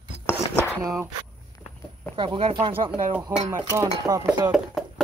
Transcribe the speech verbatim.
No. Crap, we gotta find something that'll hold my phone to prop us up.